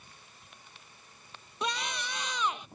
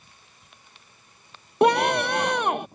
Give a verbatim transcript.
(no speech)